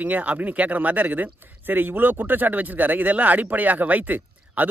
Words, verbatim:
அப்படின்னு கேட்குற மாதிரி தான் இருக்குது. சரி, இவ்வளோ குற்றச்சாட்டு வச்சிருக்காரு. இதெல்லாம் அடிப்படையாக வைத்து